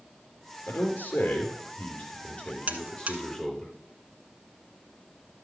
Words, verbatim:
I don't say, he continued with the scissors open.